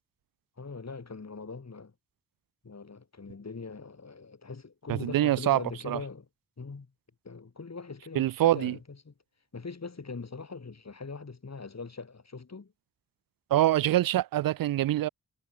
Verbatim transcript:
اه لا كان رمضان، لا لا لا، كان الدنيا تحس كانت كل دخلة الدنيا طريق صعبة قد بصراحة. كده. مم. كل وحش كده، في مفيش حاجة الفاضي. تحصل. مفيش، بس كان بصراحة غير حاجة واحدة اسمها أشغال شقة، شفته؟ اه، اشغال شقة ده كان جميل أوي.